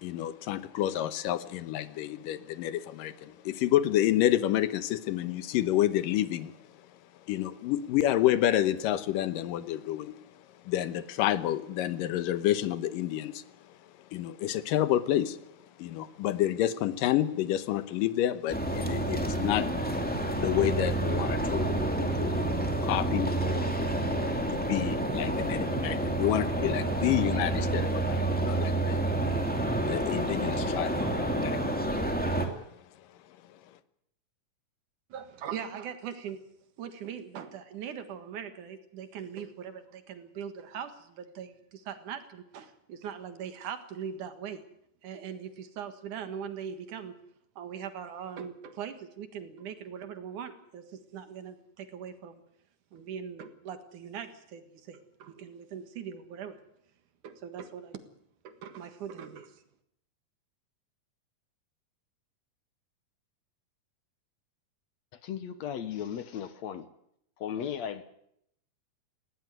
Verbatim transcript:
you know, trying to close ourselves in like the, the, the Native American. If you go to the Native American system and you see the way they're living, you know, we, we are way better in South Sudan than what they're doing, than the tribal, than the reservation of the Indians. You know, it's a terrible place, you know, but they're just content, they just wanted to live there, but it, it's not the way that we wanted to copy, to be like the Native American. We wanted to be like the United States of America. Yeah, I get what you what you mean. But the Native of America, it, they can live whatever, they can build their houses, but they decide not to. It's not like they have to live that way. And, and if you South Sudan, one day become, uh, we have our own places, we can make it whatever we want. It's just not gonna take away from, from being like the United States. You say you can live in the city or whatever. So that's what I my foot in this. I think you guys, you're making a point. For me, I